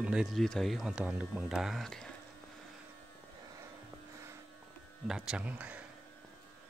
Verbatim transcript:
Đây đi thấy hoàn toàn được bằng đá, đá trắng.